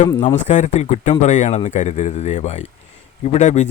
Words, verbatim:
നമസ്കാരത്തിൽ കുറ്റം പറയുകയാണെന്ന് കരുതരുത് ദയവായി. ഇവിടെ